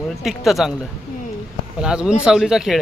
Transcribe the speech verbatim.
टिकतं चांगलं. पण आज ऊन सावलीचा खेळ